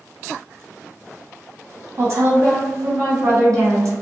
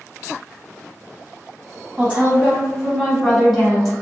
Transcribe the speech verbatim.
I'll telegraph for my brother Dan.